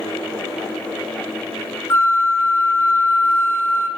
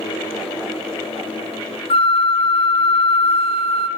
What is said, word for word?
(no speech)